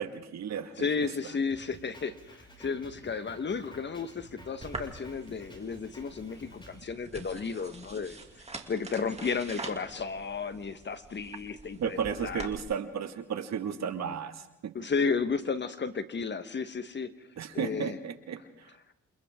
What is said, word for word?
The Killer. Sí, sí, sí, sí. Sí, es música de banda. Lo único que no me gusta es que todas son canciones de, les decimos en México, canciones de dolidos, ¿no? De, de que te rompieron el corazón y estás triste. Y Pero por eso es que gustan, por eso, por eso que gustan más. Sí, gustan más con tequila, sí, sí, sí. Eh,